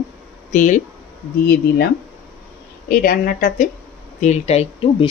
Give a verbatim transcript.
তেল দিয়ে দিলাম। এই রান্নাটাতে তেলটা একটু বেশি